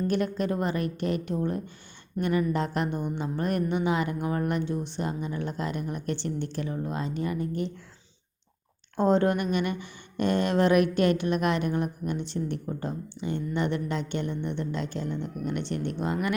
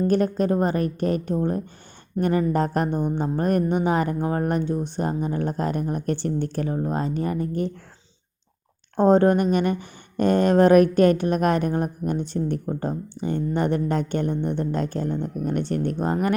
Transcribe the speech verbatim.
എങ്കിലൊക്കെ ഒരു വെറൈറ്റി ആയിട്ട് ഓള് ഇങ്ങനെ ഉണ്ടാക്കാൻ തോന്നും. നമ്മൾ എന്നും നാരങ്ങ വെള്ളം ജ്യൂസ് അങ്ങനെയുള്ള കാര്യങ്ങളൊക്കെ ചിന്തിക്കലുള്ളൂ. അനിയാണെങ്കിൽ ഓരോന്നിങ്ങനെ വെറൈറ്റി ആയിട്ടുള്ള കാര്യങ്ങളൊക്കെ ഇങ്ങനെ ചിന്തിക്കും കേട്ടോ. ഇന്ന് അത് ഉണ്ടാക്കിയാലോ ഇന്ന് ഇത് ഉണ്ടാക്കിയാലോ എന്നൊക്കെ ഇങ്ങനെ ചിന്തിക്കും. അങ്ങനെ